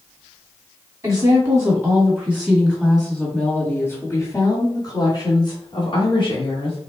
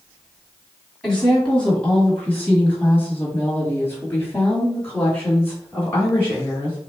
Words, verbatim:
Examples of all the preceding classes of melodies will be found in the collections of Irish airs